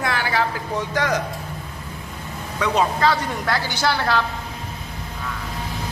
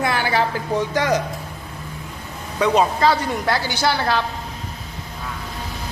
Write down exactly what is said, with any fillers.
งานนะครับเป็นโปรเตอร์ไปหวังเก้าทีหนึ่งแบ็คเอดิชั่นนะครับ